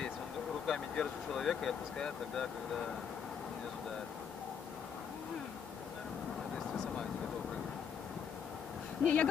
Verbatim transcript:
Он руками держит человека и отпускает тогда, когда он внизу давит. Mm-hmm. Это если ты сама не готова прыгать. Не, я